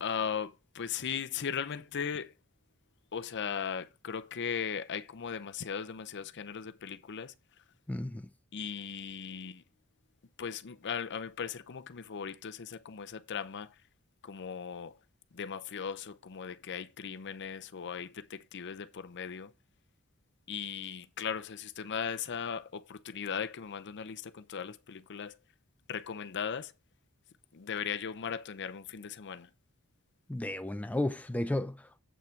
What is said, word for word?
Ah, pues sí, sí, realmente, o sea, creo que hay como demasiados, demasiados géneros de películas Ujú. y pues m- a, a mi parecer como que mi favorito es esa, como esa trama como de mafioso, como de que hay crímenes o hay detectives de por medio. Y claro, o sea, si usted me da esa oportunidad de que me mande una lista con todas las películas recomendadas, debería yo maratonearme un fin de semana. De una, uff, de hecho.